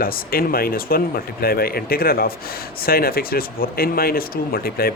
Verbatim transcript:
plus n minus one multiplied by integral of sin of x raised to power n minus two multiplied